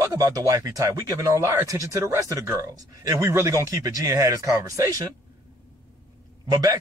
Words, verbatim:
fuck about the wifey type. We giving all our attention to the rest of the girls. If we really gonna keep it G and have this conversation. But back